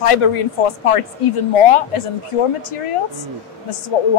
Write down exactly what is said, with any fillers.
fiber reinforced parts even more as in pure materials. Mm. This is what we want.